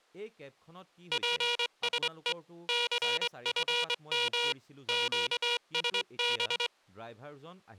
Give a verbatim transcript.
এই কেবখনত কি হৈছে আপোনালোকৰতো চাৰে চাৰিশ টকাত মই বুক কৰিছিলোঁ যাবলৈ কিন্তু এতিয়া ড্ৰাইভাৰজন